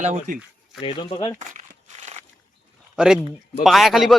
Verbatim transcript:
होतील. एकदम पकड. अरे पायाखाली बघ.